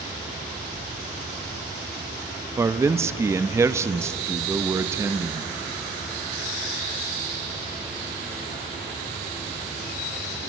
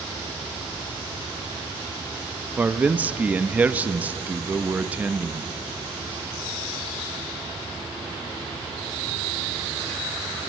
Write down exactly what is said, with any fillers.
Barvinsky and Herzenstube were attending.